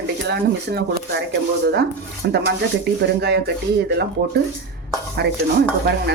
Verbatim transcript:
அரைக்கலான்னு மிஷினில் கொடுத்து அரைக்கும் போது தான் அந்த மஞ்சள் கட்டி பெருங்காயம் கட்டி இதெல்லாம் போட்டு அரைக்கணும். இப்போ பாருங்கள்